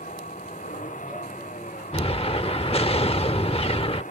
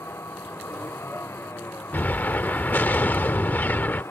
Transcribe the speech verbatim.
(no speech)